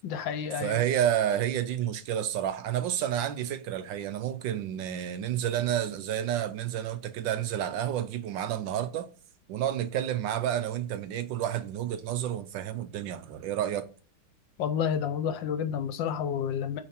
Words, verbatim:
دي حقيقة يعني. فهي هي دي المشكله الصراحه. انا بص، انا عندي فكره الحقيقه، انا ممكن آه، ننزل، انا زينا بننزل انا وانت كده، ننزل على القهوه تجيبه معانا النهارده، ونقعد نتكلم معاه بقى انا وانت من ايه، كل واحد من وجهه نظره، ونفهمه الدنيا اكتر. ايه رايك؟ والله ده موضوع حلو جدا بصراحة، ولما